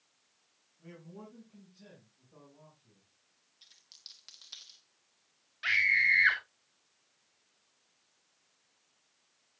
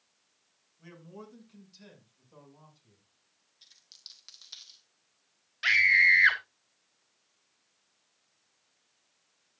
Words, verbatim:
We are more than content with our lot here.